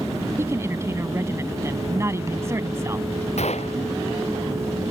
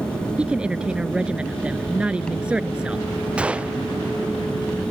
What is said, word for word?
He can entertain a regiment of them and not even exert himself.